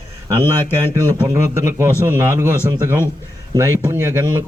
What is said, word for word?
అన్నా క్యాంటీన్ల పునరుద్ధరణ కోసం నాలుగో సంతకం నైపుణ్య గణన